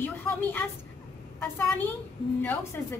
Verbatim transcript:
You help me, asked Asani. No, says the